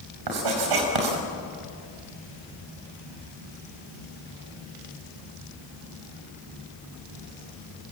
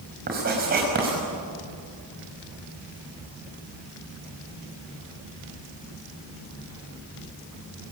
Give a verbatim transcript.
(no speech)